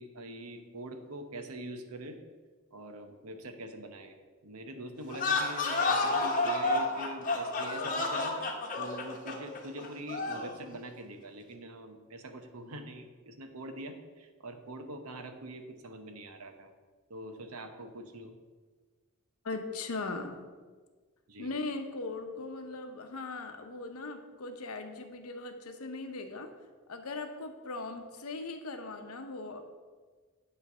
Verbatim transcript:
कि भाई कोड को कैसे यूज़ करें और वेबसाइट कैसे बनाएँ। मेरे दोस्त ने बोला था कि ऐसा ये सब कुछ है, तो तुझे तुझे पूरी वेबसाइट बना के देगा, लेकिन अ, ऐसा कुछ हुआ नहीं। इसने कोड दिया और कोड को कहाँ रखूँ ये कुछ समझ में नहीं आ रहा था। तो सोचा आपको पूछ लूँ। अच्छा। जी। नहीं, कोड को मतलब हाँ वो ना आपको चैट जीपीटी तो अच्छे से नहीं देगा। अगर आपको प्रॉम्प्ट से ही करवाना हो